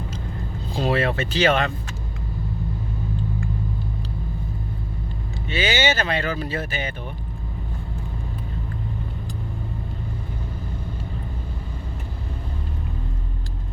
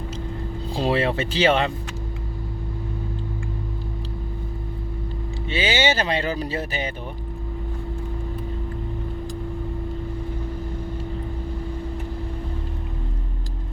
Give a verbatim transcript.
ขโมยเอาไปเที่ยวครับเอ๊ะทำไมรถมันเยอะแท้ตัว